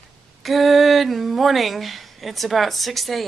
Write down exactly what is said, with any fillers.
Good morning. It's about six A